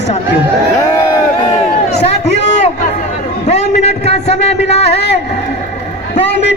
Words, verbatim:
साथियों साथियों दो मिनट का समय मिला है। दो मिनट